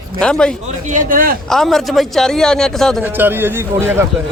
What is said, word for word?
ਹੈ ਬਾਈ। ਆ ਮਿਰਚ ਬਾਈ ਚਾਰੀ ਆ ਗਈਆਂ ਇੱਕ ਹਿਸਾਬ ਦੀਆਂ ਚਾਰੀ ਹੈ ਜੀ, ਕੋੜੀਆਂ ਕਰਦਾ